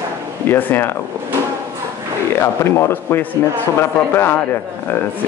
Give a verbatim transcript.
E assim, aprimora os conhecimentos sobre a própria área.